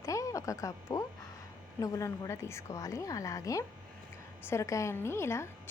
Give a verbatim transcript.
అయితే ఒక కప్పు నువ్వులను కూడా తీసుకోవాలి. అలాగే సొరకాయల్ని ఇలా